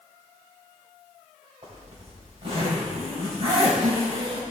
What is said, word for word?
(no speech)